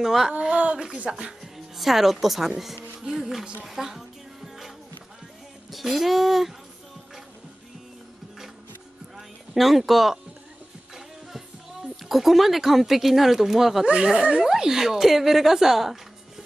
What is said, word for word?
のはあーびっくりした。シャーロットさんです。ギュウギュウしちゃった。綺麗。なんかここまで完璧になると思わなかったね。すごいよ。テーブルがさ